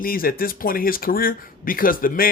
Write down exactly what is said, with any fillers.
needs at this point in his career, because the man